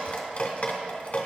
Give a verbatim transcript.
(no speech)